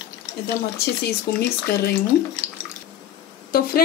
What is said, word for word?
एकदम अच्छे से इसको मिक्स कर रही हूँ। तो फ्रेंड